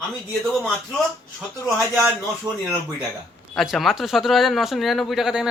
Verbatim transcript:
আমি দিয়ে দেবো মাত্র সতেরো হাজার নশো নিরানব্বই টাকা। আচ্ছা, মাত্র সতেরো হাজার নশো নিরানব্বই টাকা।